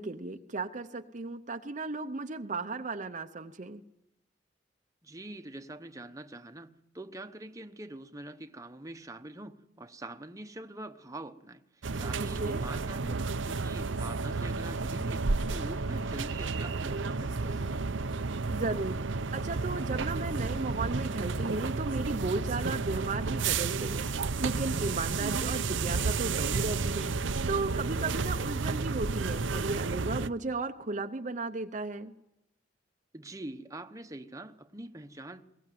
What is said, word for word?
के लिए क्या कर सकती हूँ ताकि ना लोग मुझे बाहर वाला ना समझें? जी, तो जैसा आपने जानना चाहा ना, तो क्या करें कि उनके रोज़मर्रा के कामों में शामिल हों और सामान्य शब्द व भाव अपनाएं। साथ ही ठीक है। सम्मान या फिर खुशी की भावना से अगर आप दिखें, तो लोग ना जल्दी अपने आप पहचान सकते हैं। ज़रूर। अच्छा, तो जब ना मैं नए माहौल में ढलती हूँ तो मेरी बोलचाल और व्यवहार भी बदलते हैं, लेकिन ईमानदारी और जिज्ञासा तो बनी रहती है। तो कभी कभी ना उलझन भी होती है और ये अनुभव मुझे और खुला भी बना देता है। जी, आपने सही कहा, अपनी पहचान